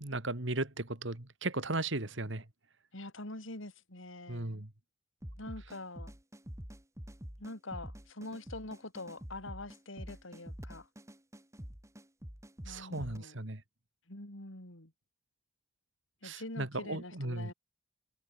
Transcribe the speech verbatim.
なんか見るってこと、結構楽しいですよね。いや、楽しいですね。うん。なんかなんか、その人のことを表しているというか、なんそうなんですだろよね。う。うーん。え、字のなんか、綺麗おうん。な人羨